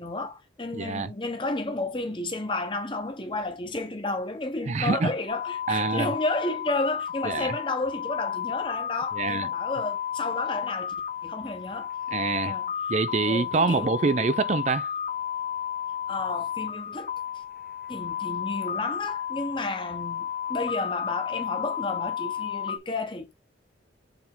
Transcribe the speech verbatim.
nữa. Nên, dạ. nên có những cái bộ phim chị xem vài năm xong chị quay lại chị xem từ đầu giống như phim có nói gì đó à. Chị không nhớ gì hết trơn á, nhưng mà dạ. xem đến đâu thì chị bắt đầu chị nhớ ra đến đó, dạ. nhưng mà ở sau đó là thế nào chị, chị không hề nhớ. À, à. Vậy chị có một bộ phim nào yêu thích không ta? Ờ, phim yêu thích thì, thì nhiều lắm á, nhưng mà bây giờ mà bảo em hỏi bất ngờ bảo chị liệt kê thì